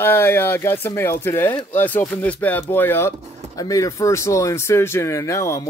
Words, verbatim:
I uh, got some mail today. Let's open this bad boy up. I made a first little incision and now I'm